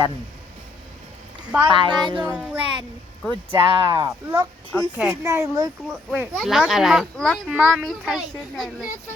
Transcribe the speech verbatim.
Barbadoland. Good job. Look, T C okay. Look, look, wait. Look, look, look, mommy, T C Look.